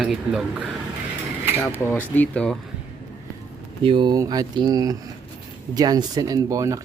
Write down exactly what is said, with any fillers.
ng itlog. Tapos dito yung ating Jansen and Bonac